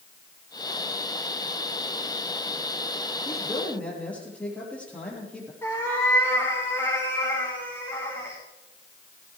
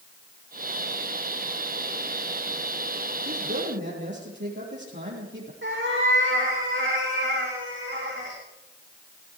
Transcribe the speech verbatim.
He's building that nest to take up his time and keep it.